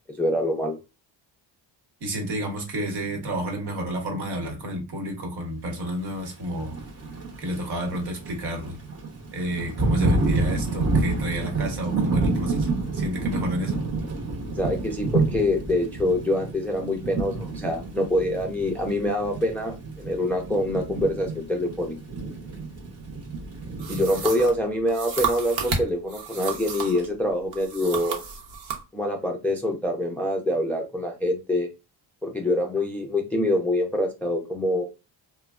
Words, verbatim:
Eso era lo malo. Y siente, digamos, que ese trabajo le mejoró la forma de hablar con el público, con personas nuevas, como que le tocaba de pronto explicar eh, cómo se vendía esto, qué traía a la casa o cómo era el proceso. ¿Siente que mejoró en eso? Sabe que sí, porque de hecho yo antes era muy penoso, o sea, no podía, a mí, a mí me daba pena tener una, con una conversación telefónica. Y yo no podía, o sea, a mí me daba pena hablar por teléfono con alguien y ese trabajo me ayudó como a la parte de soltarme más, de hablar con la gente, porque yo era muy, muy tímido, muy enfrascado como